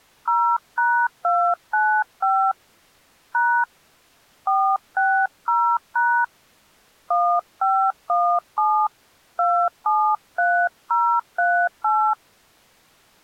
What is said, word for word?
(no speech)